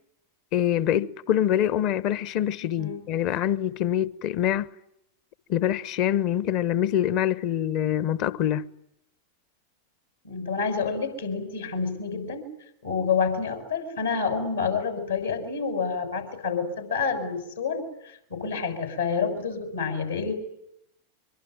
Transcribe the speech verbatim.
آآ بقيت كل ما بالاقي قمع بلح الشام باشتريه، إمم. يعني بقى عندي كمية إقماع لبلح الشام يمكن أنا لميت الإقماع اللي في المنطقة كلّها. إمم، طب أنا عايزة أقول لِك إن أنتِ حمستيني جدًا وجوّعتيني أكتر، فأنا هاقوم أجرّب الطريقة دي وأبعت لِك على الواتساب بقى الصور وكل حاجة، فيا رب تضبط معايا، ادعي لي.